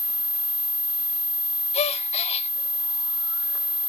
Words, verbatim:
(no speech)